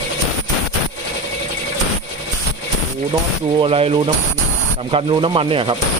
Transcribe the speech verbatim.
รูน็อตรูอะไรรูน้ำสำคัญรูน้ำมันเนี่ยครับ